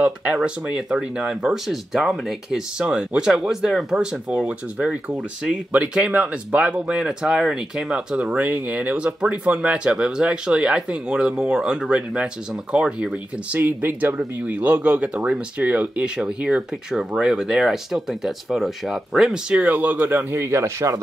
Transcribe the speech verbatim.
up at WrestleMania thirty-nine versus Dominic, his son, which I was there in person for, which was very cool to see. But he came out in his Bible Man attire, and he came out to the ring, and it was a pretty fun matchup. It was actually, I think, one of the more underrated matches on the card here, but you can see big W W E logo, got the Rey Mysterio-ish over here, picture of Rey over there. I still think that's Photoshop. Rey Mysterio logo down here, you got a shot of the